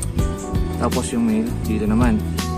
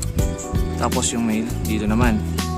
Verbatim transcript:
Tapos yung male, dito naman.